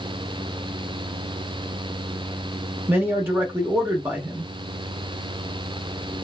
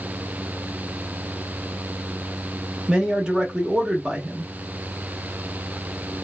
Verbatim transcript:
Many are directly ordered by him.